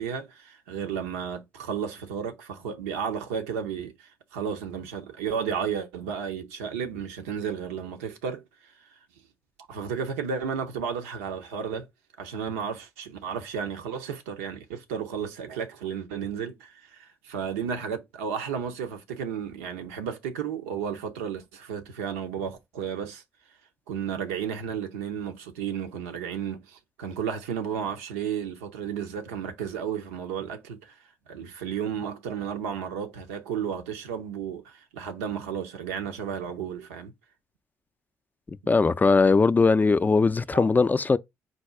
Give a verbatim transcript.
فيها غير لما تخلص فطارك. فبيقعد اخويا كده بي... خلاص انت مش هت... يقعد يعيط بقى يتشقلب، مش هتنزل غير لما تفطر. فافتكر فاكر دايما انا كنت بقعد اضحك على الحوار ده، عشان انا ما اعرفش ما اعرفش يعني خلاص افطر، يعني افطر وخلص اكلك خلينا ننزل. فدي من الحاجات، او احلى مصيف افتكر إن- يعني بحب افتكره هو الفتره اللي سافرت فيها انا وبابا واخويا بس. كنا راجعين احنا الاتنين مبسوطين، وكنا راجعين كان كل واحد فينا، بابا ما اعرفش ليه الفتره دي بالذات كان مركز قوي في موضوع الاكل. في اليوم اكتر من اربع مرات هتاكل وهتشرب و... لحد ما خلاص رجعنا شبه العجول، فاهم. فاهمك. أنا برضه يعني هو بالذات رمضان اصلا